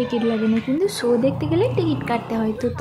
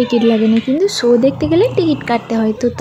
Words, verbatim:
Ticket লাগে না, কিন্তু শো দেখতে গেলে টিকিট কাটতে হয়। তো